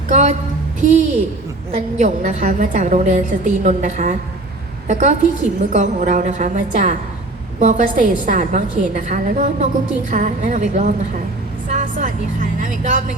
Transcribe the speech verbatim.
ก็พี่ตันหยงนะคะมาจากโรงเรียนสตรีนนท์นะคะแล้วก็พี่ขิมมือกลองของเรานะคะมาจากม.เกษตรศาสตร์บางเขนนะคะแล้วก็น้องกุ๊กกิ๊กค่ะแนะนำอีกรอบนะคะสวัสดีค่ะแนะนำอีกรอบนึง